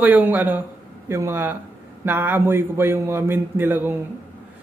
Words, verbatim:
Yung ano, yung mga naaamoy ko pa yung mga mint nila kung